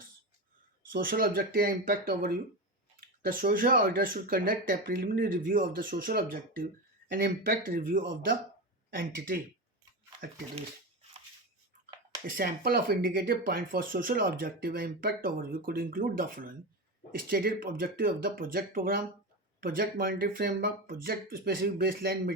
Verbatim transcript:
social objective impact overview. The social auditor should conduct a preliminary review of the social objective and impact review of the entity activities. A sample of indicative point for social objective and impact overview could include the following: stated objective of the project program, project monitoring framework, project specific baseline